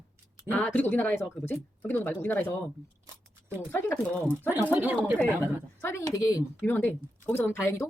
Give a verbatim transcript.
음. 아 그리고 우리나라에서 그 뭐지? 전기노는 말고 우리나라에서 또 설빙 같은 거. 음. 설빙, 어, 설빙이 어, 그래. 맞아, 맞아. 설빙이 되게 유명한데 거기서는 다행히도